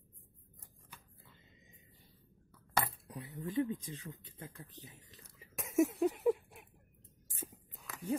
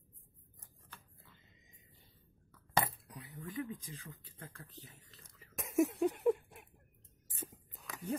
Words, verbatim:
Ой, вы любите жопки так, как я их люблю.